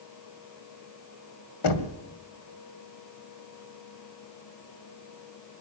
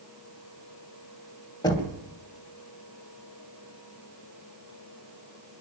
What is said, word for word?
(no speech)